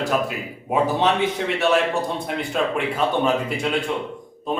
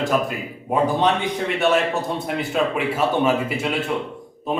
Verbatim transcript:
ছাত্রী বর্ধমান বিশ্ববিদ্যালয়ে প্রথম সেমিস্টার পরীক্ষা তোমরা দিতে চলেছো। তোমরা